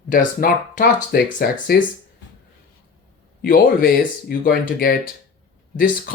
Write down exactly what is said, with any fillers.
does not touch the x-axis, you always, you're going to get this